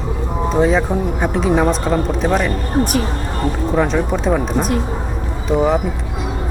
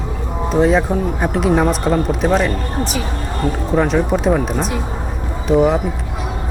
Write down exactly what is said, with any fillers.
তো এখন আপনি কি নামাজ কালাম পড়তে পারেন? জি। কোরআন শরীফ পড়তে পারেন তো না? তো আপনি